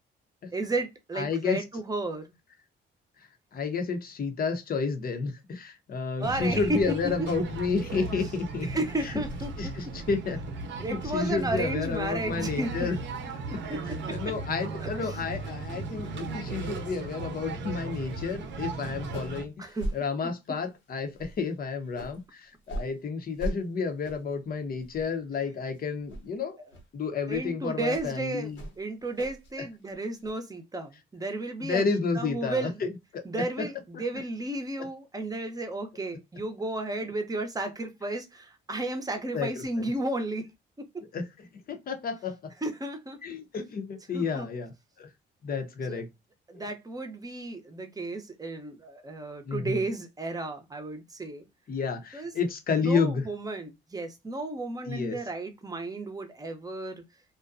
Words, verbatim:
Is it like I fair guess to her? I guess it's Cheetah's choice then. Uh, she should be aware Arey. about me. she, It she was an should be arranged aware about my marriage. nature. No, I uh, no, I I I think Shruti, she should be aware about my nature. If I am following Rama's path, I if I am Ram, I think Sheeta should be aware about my nature. Like I can, you know, do In everything for my today's day, family. in today's day, there is no Sita. There will be a There is no Sita who will, Sita. there will, they will leave you and they will say, okay, you go ahead with your sacrifice. I am sacrificing Sacrifice. you only. Yeah, So, yeah, that's so correct. that would be the case in uh, Mhm. today's era, I would say. Yeah, Because it's Kali no Yuga. woman, yes, no woman in their Yes. right mind would ever